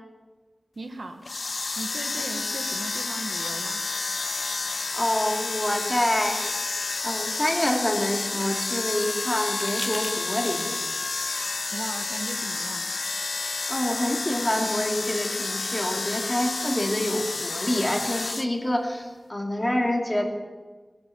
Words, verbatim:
你好，你最近有去什么地方旅游吗？哦，我在嗯三月份的时候去了一趟德国柏林。哇，感觉怎么样？嗯，我很喜欢柏林这个城市，我觉得它特别的有活力，而且是一个嗯、呃、能让人觉得